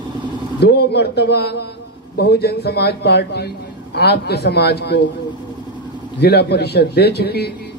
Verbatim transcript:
दो मर्तबा बहुजन समाज पार्टी आपके समाज को जिला परिषद दे चुकी।